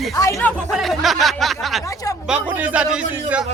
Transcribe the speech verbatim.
I know.